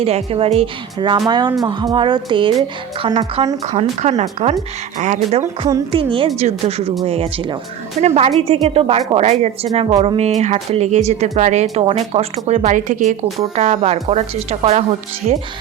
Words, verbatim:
একেবারে রামায়ণ মহাভারতের খানাখান খান খানাখান একদম খুন্তি নিয়ে যুদ্ধ শুরু হয়ে গেছিলো। মানে বাড়ি থেকে তো বার করাই যাচ্ছে না, গরমে হাতে লেগে যেতে পারে, তো অনেক কষ্ট করে বাড়ি থেকে কোটোটা বার করার চেষ্টা করা হচ্ছে।